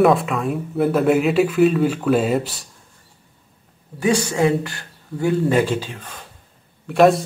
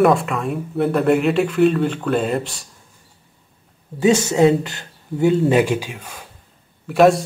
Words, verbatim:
of time when the magnetic field will collapse, this end will negative because